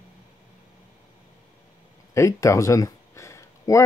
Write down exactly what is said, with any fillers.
eight thousand. Why